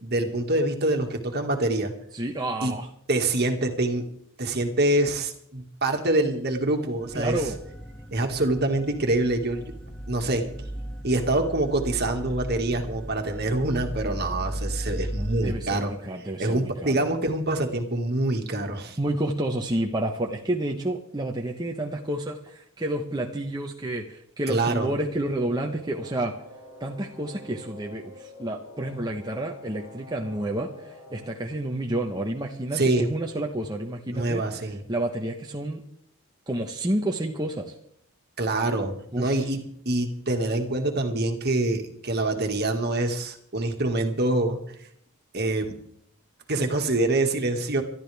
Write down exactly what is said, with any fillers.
del punto de vista de los que tocan batería Sí, y ah, te sientes, te, in- te sientes parte del, del grupo, o sea, es, claro. es absolutamente increíble. Yo, yo no sé, y he estado como cotizando baterías como para tener una, pero no, o sea, es, es Debe muy ser muy caro. caro, debe Es ser un, muy pa- caro. digamos que es un pasatiempo muy caro. Muy costoso, sí, para... for- Es que de hecho la batería tiene tantas cosas, que dos platillos, que, que los Claro, timbores, que los redoblantes, que, o sea, tantas cosas que eso debe... uf. La, por ejemplo, la guitarra eléctrica nueva está casi en un millón. Ahora imagínate, es una sí, sola cosa, ahora imagínate nueva, sí. la batería que son como cinco o seis cosas. Claro, ¿no? Y, Uf, y, y tener en cuenta también que, que la batería no es un instrumento eh, que se considere de silencio